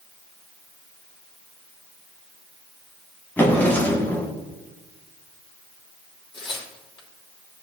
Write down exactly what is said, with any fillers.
(no speech)